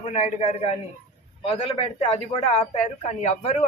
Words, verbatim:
చంద్రబాబు నాయుడు గారు కానీ మొదలు పెడితే అది కూడా ఆపారు. కానీ ఎవ్వరూ